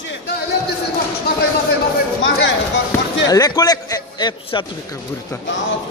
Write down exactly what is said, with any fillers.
Леко, леко. Е, ето сега тук как горите.